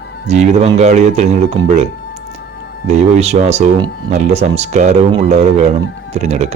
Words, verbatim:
ജീവിത പങ്കാളിയെ തിരഞ്ഞെടുക്കുമ്പോൾ ദൈവവിശ്വാസവും നല്ല സംസ്കാരവും ഉള്ളവരെ വേണം തിരഞ്ഞെടുക്കാൻ.